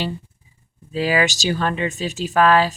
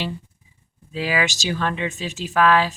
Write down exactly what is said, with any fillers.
There's two hundred fifty-five.